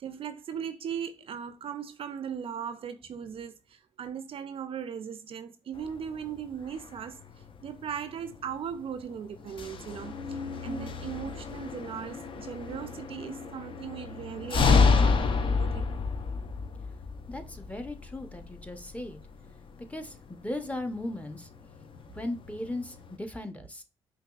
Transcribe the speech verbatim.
The flexibility uh, comes from the love that chooses understanding our resistance. Even they, when they miss us, they prioritize our growth and independence, you know. And that emotional generos- generosity is something we rarely acknowledge. What do you think? That's very true that you just said. Because these are moments when parents defend us.